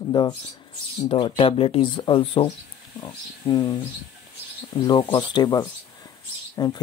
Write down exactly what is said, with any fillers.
the the tablet is also uh, um, low cost stable and